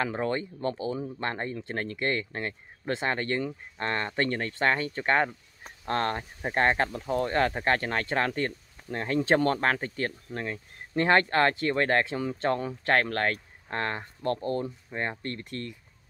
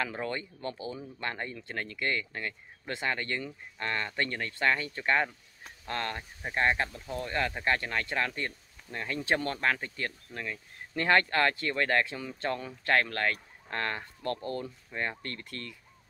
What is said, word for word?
ăn rồi bom ổn bàn ấy trên này như kia này đôi xa thì dưng à tinh như này xa hay cho cá à thời ca cắt bật thôi à thời ca trên này tràn tiền này hành châm món bàn tịch tiền này này hai à chia về để trong trong chạy lại à bom ổn về pê vê tê